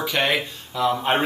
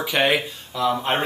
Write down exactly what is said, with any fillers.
K. Um, I